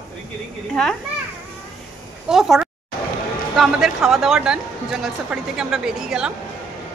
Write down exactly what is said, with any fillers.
হ্যাঁ ও ফটো। তো আমাদের খাওয়া দাওয়া ডান, জঙ্গল সাফারি থেকে আমরা বেরিয়ে গেলাম।